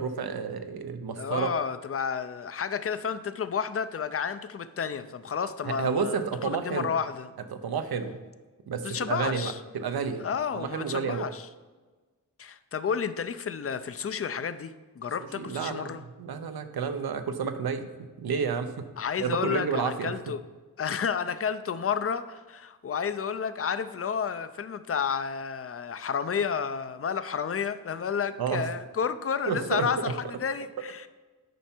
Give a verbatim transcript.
رفع المسطره. اه تبقى حاجه كده فاهم، تطلب واحده تبقى جعان تطلب التانيه، طب خلاص طب ما هي بص، بتبقى تطلب طعمها الاتنين مره حلو، واحده. بتبقى طعمها حلو، بس بس تبقى غاليه بقى، تشبعش. تبقى غاليه، اه طعمها وما حلو وغاليه برضه. بتشبعش. طب قول لي انت ليك في ال- في السوشي والحاجات دي، جربت سوشي؟ تاكل لا سوشي لا مره؟ لا لا لا، الكلام ده اكل سمك ني ليه يا عم؟ ده عايز انا باكل اقول رجلي لك انا بالعافيه. اكلته. انا اكلته مره. وعايز اقول لك، عارف اللي هو فيلم بتاع آه، حراميه، مقلب حراميه، لما قال لك اه آه، كركر لسه هروح اسال حد تاني.